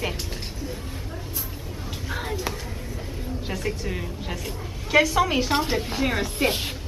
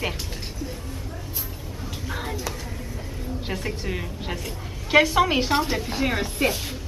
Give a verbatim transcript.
Tiens. Je sais que tu... Je sais. Quelles sont mes chances de piger un sept?